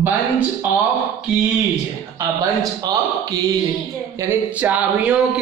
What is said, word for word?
bunch of keys, a bunch of keys यानी चाबियों